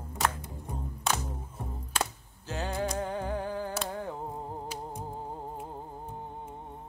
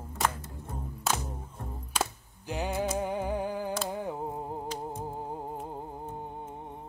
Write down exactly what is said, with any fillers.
(no speech)